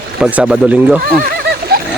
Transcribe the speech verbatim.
Pag Sabado Linggo. Mm.